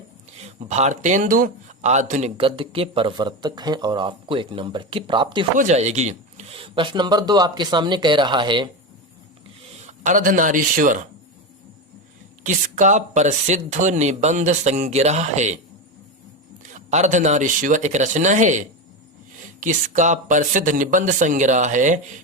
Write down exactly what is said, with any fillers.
भारतेंदु आधुनिक गद्य के प्रवर्तक हैं और आपको एक नंबर की प्राप्ति हो जाएगी। प्रश्न नंबर दो आपके सामने कह रहा है, अर्धनारीश्वर किसका प्रसिद्ध निबंध संग्रह है? अर्धनारीश्वर एक रचना है, किसका प्रसिद्ध निबंध संग्रह है?